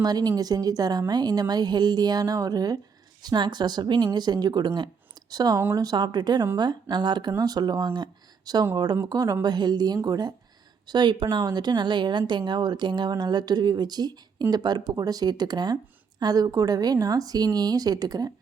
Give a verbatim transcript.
மாதிரி நீங்கள் செஞ்சு தராமல் இந்த மாதிரி ஹெல்த்தியான ஒரு ஸ்நாக்ஸ் ரெசிபி நீங்கள் செஞ்சு கொடுங்க. ஸோ அவங்களும் சாப்பிட்டுட்டு ரொம்ப நல்லாயிருக்குன்னு சொல்லுவாங்க. ஸோ அவங்க உடம்புக்கும் ரொம்ப ஹெல்த்தியும் கூட. ஸோ இப்போ நான் வந்துட்டு நல்லா இளம் தேங்காய் ஒரு தேங்காவை நல்லா துருவி வச்சு இந்த பருப்பு கூட சேர்த்துக்கிறேன். அது கூடவே நான் சீனியையும் சேர்த்துக்கிறேன்.